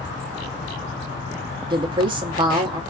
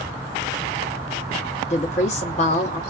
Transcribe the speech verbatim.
Delivery sa Bao of